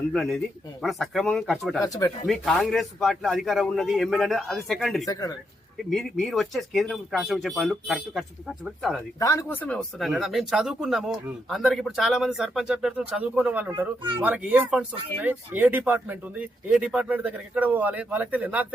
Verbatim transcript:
నిధులు అనేది మనం సక్రమంగా ఖర్చు పెట్టాలి. మీ కాంగ్రెస్ పార్టీలో అధికారం ఉన్నది, ఎమ్మెల్యే అది సెకండరీ. మీరు మీరు వచ్చే కేంద్రం రాష్ట్రం వచ్చే పనులు కరెక్ట్ ఖర్చు ఖర్చు పెడతారు. అది దానికోసమే వస్తున్నాం కదా. మేము చదువుకున్నాము, అందరికి ఇప్పుడు చాలా మంది సర్పంచ్ అభ్యర్థులు చదువుకునే వాళ్ళు ఉంటారు. వాళ్ళకి ఏం ఫండ్స్ వస్తున్నాయి, ఏ డిపార్ట్మెంట్ ఉంది, ఏ డిపార్ట్మెంట్ దగ్గర ఎక్కడ పోవాలి వాళ్ళకి తెలియదు. నాకు